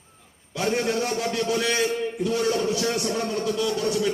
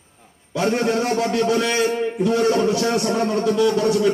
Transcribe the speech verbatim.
ഭാരതീയ ജനതാ പാർട്ടിയെ പോലെ ഇതുപോലുള്ള പ്രതിഷേധ സമരം നടത്തുമ്പോൾ കുറച്ച്